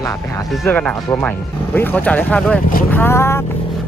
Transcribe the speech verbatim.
หลาดไปหาซื้อเสื้อกันหนาวตัวใหม่เฮ้ยเขาจ่ายได้ค่าด้วยขอบคุณครับ